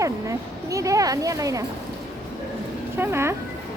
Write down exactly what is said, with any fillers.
เห็นนะนี่เด้ออันนี้อะไรเนี่ยใช่ไหม